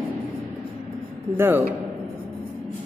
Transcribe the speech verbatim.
the